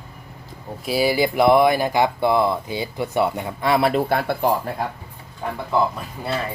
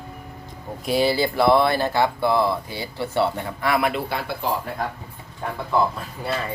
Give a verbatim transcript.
โอเคเรียบร้อยนะครับก็เทสทดสอบนะครับอ่ามาดูการประกอบนะครับการประกอบมันง่าย